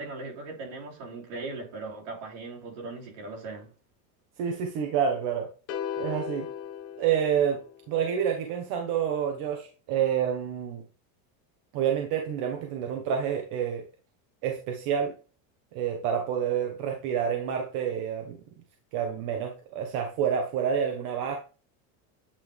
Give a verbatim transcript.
tecnológicos que tenemos son increíbles, pero capaz en un futuro ni siquiera lo sean. Sí, sí, sí, claro, claro. Es así. Eh, por aquí, mira, aquí pensando, Josh, eh, obviamente tendríamos que tener un traje eh, especial eh, para poder respirar en Marte, eh, que al menos, o sea, fuera, fuera de alguna